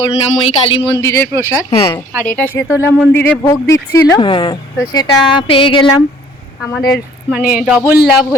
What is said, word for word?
করুণাময়ী কালী মন্দিরের প্রসাদ। হ্যাঁ, আর এটা শেতলা মন্দিরে ভোগ দিচ্ছিল, তো সেটা পেয়ে গেলাম, আমাদের মানে ডবল লাভ।